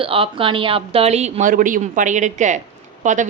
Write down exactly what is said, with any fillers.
ஆப்கானிய அப்தாலி மறுபடியும் படையெடுக்க பதவி